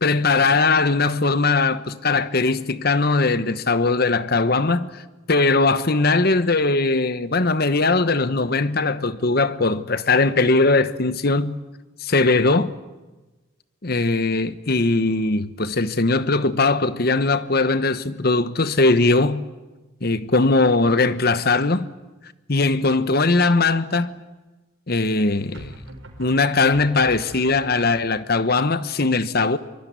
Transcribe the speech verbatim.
preparada de una forma pues característica, ¿no? Del, del sabor de la caguama, pero a finales de, bueno, a mediados de los noventa la tortuga por estar en peligro de extinción se vedó, eh, y pues el señor preocupado porque ya no iba a poder vender su producto se dio eh, cómo reemplazarlo y encontró en la manta eh, una carne parecida a la de la caguama sin el sabor.